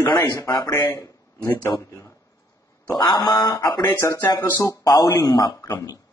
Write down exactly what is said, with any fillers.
ગણાય છે, પણ આપણે નથી જવું ડિટેલમાં. તો આમાં આપણે ચર્ચા કરશું પાઉલિંગ માપક્રમની.